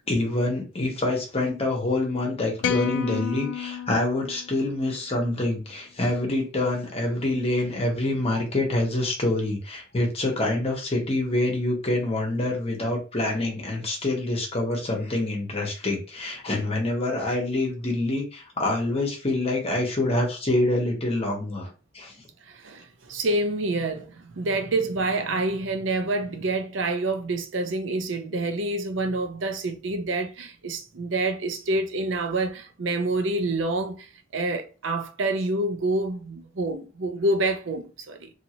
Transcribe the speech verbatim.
Even if I spent a whole month exploring Delhi, I would still miss something. Every turn, every lane, every market has a story. It's a kind of city where you can wander without planning and still discover something interesting. And whenever I leave Delhi, I always feel like I should have stayed a little longer. Same here. That is why I ha- never get tired of discussing is it. Delhi is one of the city that is that stays in our memory long uh, after you go home, go back home. Sorry.